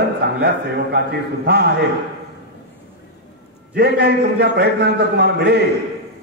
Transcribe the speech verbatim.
चांगल्या सेवकाचे सुद्धा आहे. जे काही तुमच्या प्रयत्नांचा तुम्हाला मिळेल